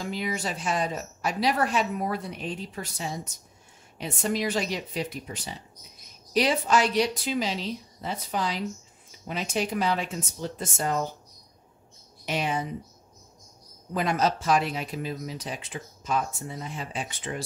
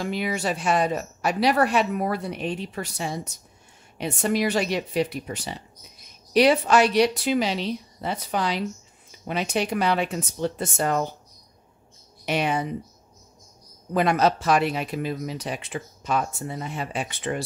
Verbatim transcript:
Some years I've had, I've never had more than eighty percent, and some years I get fifty percent. If I get too many, that's fine. When I take them out, I can split the cell, and when I'm up potting, I can move them into extra pots, and then I have extras.